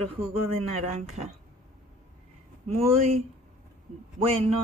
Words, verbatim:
Jugo de naranja, muy bueno.